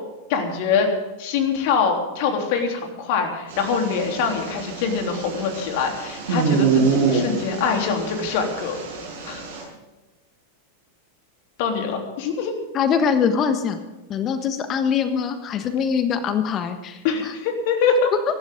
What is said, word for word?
感觉心跳跳得非常快，然后脸上也开始渐渐的红了起来。他觉得自己一瞬间爱上了这个帅哥。到你了。他就开始幻想，难道这是暗恋吗？还是命运的安排？